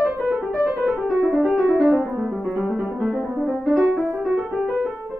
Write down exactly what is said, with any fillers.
(no speech)